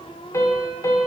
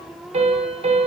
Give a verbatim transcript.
(no speech)